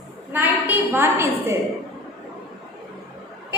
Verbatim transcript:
ninety-one is there.